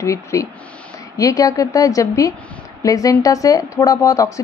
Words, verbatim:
With we. ये क्या करता है, जब भी प्लेजेंटा से थोड़ा बहुत ऑक्सीटोसिन